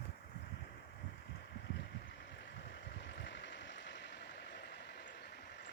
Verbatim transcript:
(no speech)